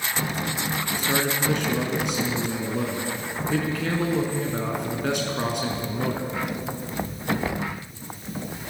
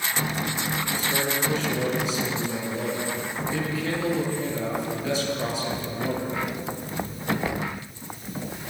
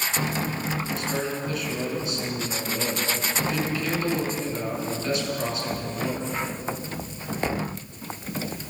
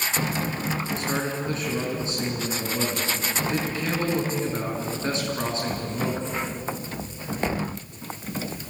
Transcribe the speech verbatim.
Starting to show up and sings in the way. They begin looking about for the best crossing from the road.